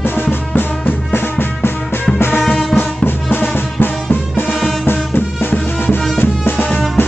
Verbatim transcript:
(no speech)